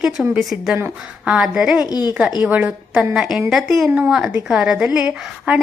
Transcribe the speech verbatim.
ಚುಂಬಿಸಿದ್ದನು. ಆದರೆ ಈಗ ಇವಳು ತನ್ನ ಹೆಂಡತಿ ಎನ್ನುವ ಅಧಿಕಾರದಲ್ಲಿ ಹಣೆ